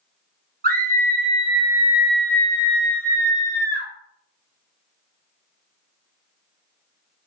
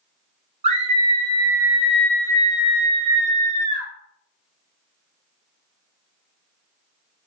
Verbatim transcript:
(no speech)